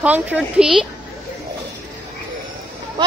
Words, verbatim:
Conquered Pete.